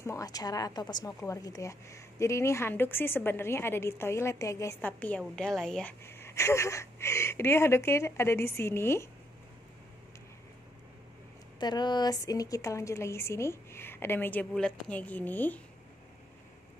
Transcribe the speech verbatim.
mau acara atau pas mau keluar gitu ya. Jadi ini handuk sih sebenarnya ada di toilet ya guys, tapi ya udahlah ya. Jadi handuknya ada di sini. Terus ini kita lanjut lagi sini, ada meja bulatnya gini.